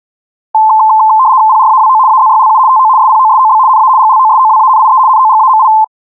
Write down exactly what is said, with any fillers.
(no speech)